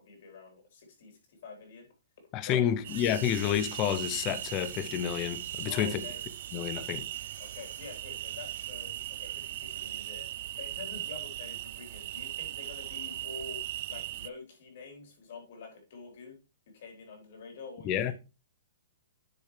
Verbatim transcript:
maybe around what, sixty, sixty-five million. I think, yeah, I think his release clause is set to fifty million, between fifty and fifty million, I think. Okay, yeah, great. So that's uh, okay, fifty, sixty million there. But in terms of the other players you bring in, do you think they're going to be more like low-key names, for example, like a Dorgu, who came in under the radar? Or yeah.